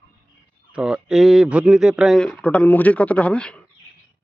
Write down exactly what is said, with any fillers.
তো এই ভুতনিতে প্রায় টোটাল মসজিদ কতটা হবে?